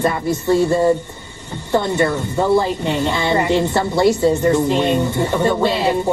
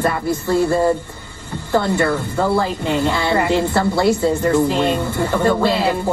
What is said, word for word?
Obviously, the thunder, the lightning, and Correct. in some places they're the seeing wind. the, the wind. wind.